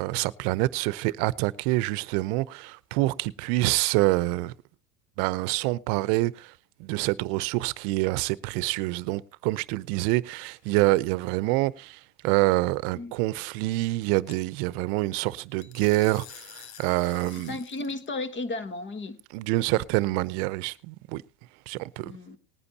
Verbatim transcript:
euh, sa planète se fait attaquer justement pour qu'il puisse euh, ben, s'emparer de cette ressource qui est assez précieuse. Donc, comme je te le disais, il y a, il y a vraiment euh, un conflit, il y a des, il y a vraiment une sorte de guerre. euh, C'est un film historique également, oui. D'une certaine manière, oui, si on peut Mm.